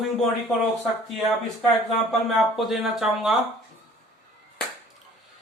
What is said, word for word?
Moving body को रोक सकती है। अब इसका एग्जांपल मैं आपको देना चाहूंगा।